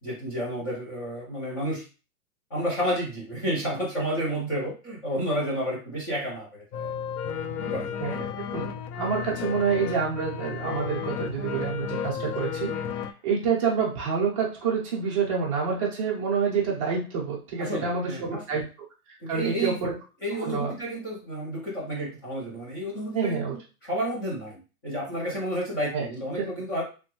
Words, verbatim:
যে যে আমাদের আ মানে মানুষ আমরা সামাজিক জীব। এই সমাজ সমাজের মধ্যেও অন্যরা যেন আবার একটু বেশি একা না হয়ে যায়। হ্যাঁ, দেখুন আমার কাছে মনে হয় এই যে আমরা এ আমাদের কথা যদি বলি আমরা যে কাজটা করেছি, এইটা যে আমরা ভালো কাজ করেছি বিষয়টা এমন না। আমার কাছে মনে হয় যে এটা দায়িত্ববোধ। ঠিক আছে? এটা আসলেই আমাদের হ্যাঁ, সবার দায়িত্ব। কিন্তু কারণ এই একে এই অপরের এই খবর নেওয়া। অনুভূতিটা কিন্তু আমি দুঃখিত আপনাকে একটু থামানোর জন্য। মানে এই হ্যাঁ, অনুভূতিটা হ্যাঁ, কিন্তু অবশ্যই। সবার মধ্যে নাই। এই যে আপনার কাছে মনে হয়েছে দায়িত্ব। হ্যাঁ, কিন্তু অনেক সেটা লোক কিন্তু আর